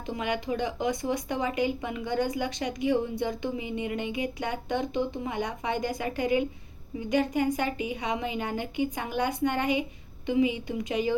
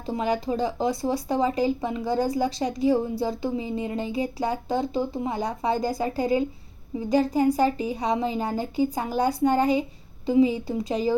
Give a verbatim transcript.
तुम्हाला थोडं अस्वस्थ वाटेल, पण गरज लक्षात घेऊन जर तुम्ही निर्णय घेतला तर तो तुम्हाला फायद्याचा ठरेल. विद्यार्थ्यांसाठी हा महिना नक्की चांगला असणार आहे. तुम्ही तुमच्या